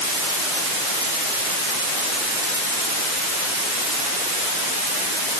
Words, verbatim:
(no speech)